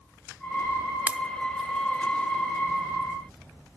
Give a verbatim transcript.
(no speech)